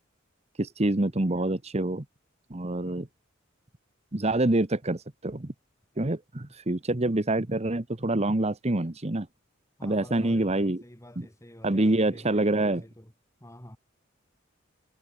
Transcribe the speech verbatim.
किस चीज़ में तुम बहुत अच्छे हो और ज़्यादा देर तक कर सकते हो। क्योंकि फ्यूचर जब डिसाइड कर रहे हैं तो थोड़ा लॉन्ग लास्टिंग होना चाहिए ना। अब हाँ ऐसा नहीं कि भाई भाई सही बात है, सही बात है, अभी ये अभी अच्छा लग रहा है। ऐसे तो हाँ हाँ।